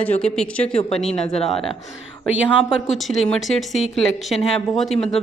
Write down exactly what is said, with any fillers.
जो कि पिक्चर के ऊपर नहीं नज़र आ रहा। और यहाँ पर कुछ लिमिटेड सी कलेक्शन है, बहुत ही मतलब